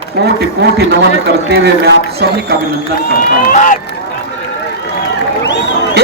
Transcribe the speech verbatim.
कोटि कोटि नमन करते हुए मैं आप सभी का अभिनंदन करता हूं।